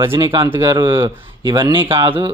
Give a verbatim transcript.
రజనీకాంత్ గారు ఇవన్నీ కాదు